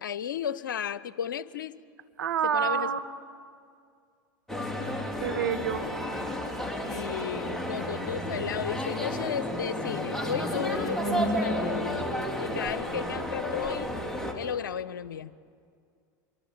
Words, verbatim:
ahí, o sea, tipo Netflix, se pone a ver eso. Ah, qué bello. La orilla de sí. Hoy más o menos pasado por el